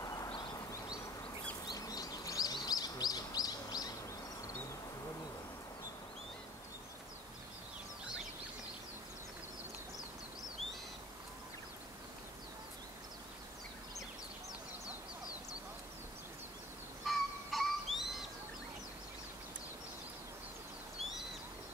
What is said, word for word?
(no speech)